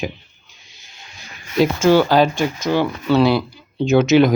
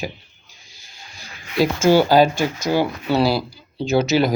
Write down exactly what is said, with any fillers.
একটু আয়াতটা একটু মানে জটিল